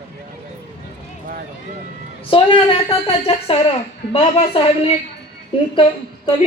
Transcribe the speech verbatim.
सोना रहता था जग सारा, बाबा साहब ने कभी